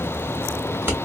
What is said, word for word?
(no speech)